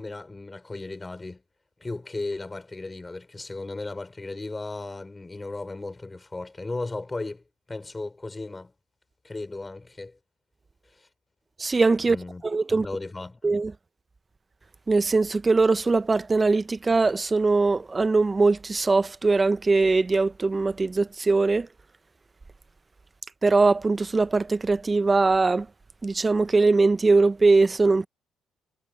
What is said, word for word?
ra- raccogliere i dati più che la parte creativa, perché secondo me la parte creativa mh, in Europa è molto più forte. Non lo so, poi penso così, ma credo anche. Sì, anch'io ci Mm, ho avuto un dato po' di fatto. di... Nel senso che loro sulla parte analitica sono, hanno molti software anche di automatizzazione, però appunto sulla parte creativa diciamo che elementi europei sono un